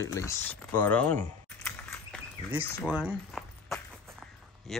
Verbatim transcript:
Absolutely spot on. This one, yep.